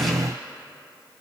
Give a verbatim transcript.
(no speech)